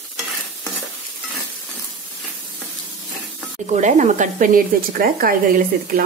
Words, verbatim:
இது கூட நம்ம கட் பண்ணி எடுத்து வச்சுக்கிற காய்கறிகளை சேர்த்துக்கலாம்.